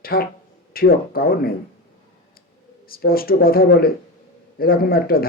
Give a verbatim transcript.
ঠাট ঠিয়ক কাও নেই, স্পষ্ট কথা বলে এরকম একটা